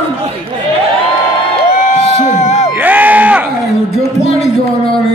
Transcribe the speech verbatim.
Yeah! There's a good party going on here.